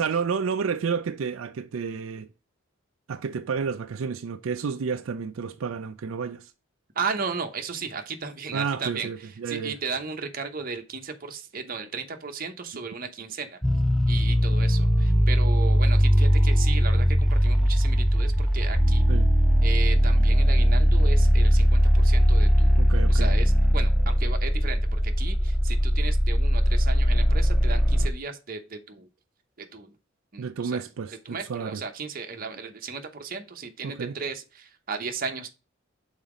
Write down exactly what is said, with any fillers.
sea, no, no, no me refiero a que te, a que te, a que te paguen las vacaciones, sino que esos días también te los pagan aunque no vayas. Ah, no, no, eso sí, aquí también, aquí Ah, ok, ok, también. ok, ya, Sí, ya, y te ya. dan un recargo del quince por ciento, eh, no, del treinta por ciento sobre una quincena y, y todo eso. Pero bueno, aquí fíjate que sí, la verdad que compartimos muchas similitudes porque aquí Sí, eh, también el aguinaldo es el cincuenta por ciento de tu, ok, o ok. sea, es, bueno, aunque va- es diferente porque aquí si tú tienes de uno a tres años en la empresa te dan quince días de, de tu, de tu, mm, De o tu sea, mes, de pues, tu de tu mes, ¿verdad? O salario. sea, quince, el, el cincuenta por ciento si tienes Ok, de tres a diez años